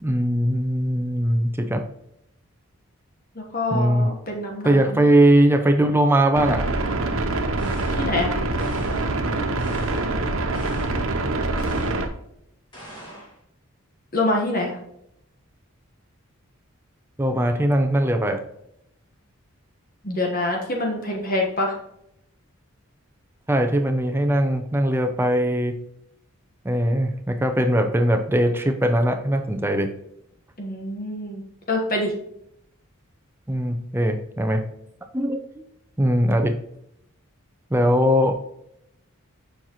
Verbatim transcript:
อืมโอเคครับแล้วก็อืมเป็นน้ำมันแต่อยากไปอยากไปดูโลมาบ้างอ่ะที่ไหนอะโลมาที่ไหนอะโลมาที่นั่งนั่งเรือไปเดี๋ยวนะที่มันแพงๆปะใช่ที่มันมีให้นั่งนั่งเรือไปเออแล้วก็เป็นแบบเป็นแบบเดย์ทริปไปนั้นอะน่าสนใจดิอืมเออไปดิอืมเออได้ไหมอืมเอาดิแล้ว